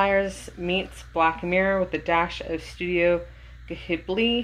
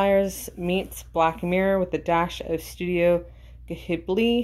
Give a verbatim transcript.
Myers meets Black Mirror with a dash of Studio Ghibli.